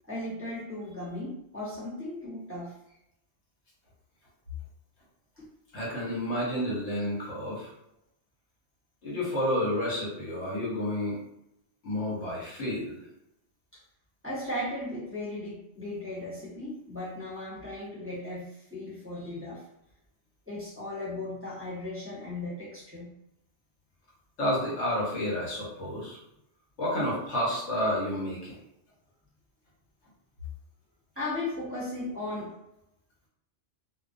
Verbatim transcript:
a little too gummy, or something too tough? I can imagine the learning curve. Did you follow a recipe or are you going more by feel? I started with very de- detailed recipe, but now I'm trying to get a feel for the duff. It's all about the hydration and the texture. That's the art of it, I suppose. What kind of pasta are you making? I've been focusing on